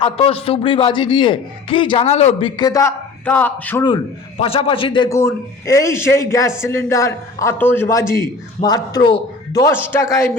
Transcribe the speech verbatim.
আতশবাজি বাজি দিয়ে কি জানালো বিক্রেতা তা শুনুন। পাশাপাশি দেখুন এই সেই গ্যাস সিলিন্ডার আতশবাজি মাত্র দশ টাকায়